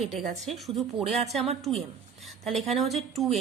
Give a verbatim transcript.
কেটে গেছে, শুধু পড়ে আছে আমার টু এম। তাহলে এখানে হচ্ছে টু